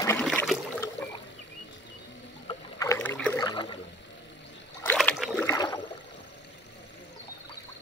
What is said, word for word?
(no speech)